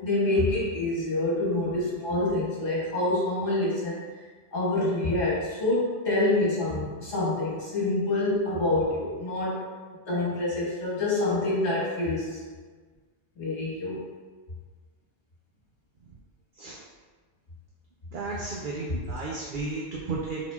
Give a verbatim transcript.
They make it easier to notice small things like how someone listen or react. So tell me some something simple about you, not the impressive stuff, just something that feels very you. That's a very nice way to put it.